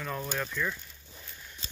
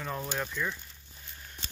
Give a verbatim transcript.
all the way up here.